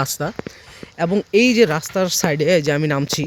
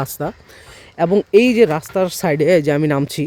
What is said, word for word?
রাস্তা এবং এই যে রাস্তার সাইডে যে আমি নামছি